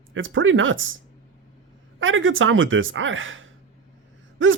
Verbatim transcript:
It's pretty nuts. I had a good time with this. I this